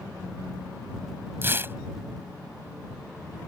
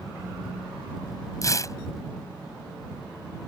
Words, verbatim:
(no speech)